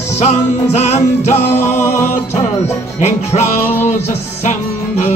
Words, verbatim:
Sons and daughters in crowds assembled.